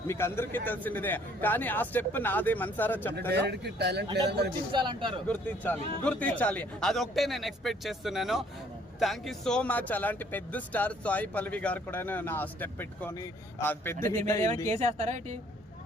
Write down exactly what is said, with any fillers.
మీకు అందరికీ తెలిసిందే. కానీ ఆ స్టెప్ నాదే మనసారా చెప్తాను, గుర్తించాలి గుర్తించాలి అదొకటే నేను ఎక్స్పెక్ట్ చేస్తున్నాను. Thank you so much. అలాంటి పెద్ద స్టార్ సాయి పల్లవి గారు కూడా నా స్టెప్ పెట్టుకొని పెద్ద